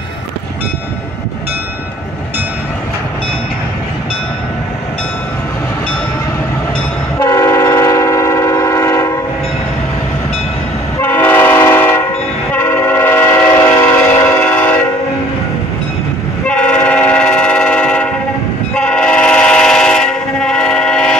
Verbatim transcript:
(no speech)